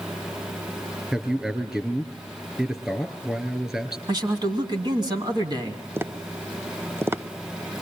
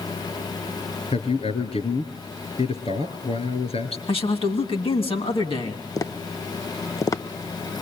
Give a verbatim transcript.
Have you ever given it a thought while I was absent? I shall have to look again some other day.